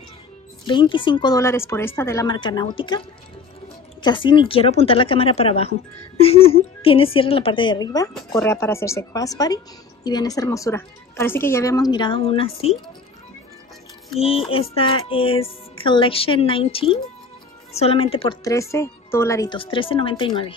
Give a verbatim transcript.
veinticinco dólares por esta de la marca Náutica. Casi ni quiero apuntar la cámara para abajo. Tiene cierre en la parte de arriba, correa para hacerse crossbody y viene esa hermosura. Parece que ya habíamos mirado una así. Y esta es Collection diecinueve, solamente por trece dolaritos, trece noventa y nueve.